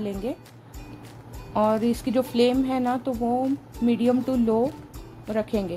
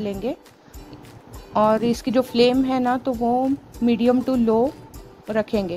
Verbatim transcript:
लेंगे और इसकी जो फ्लेम है ना तो वो मीडियम टू लो रखेंगे।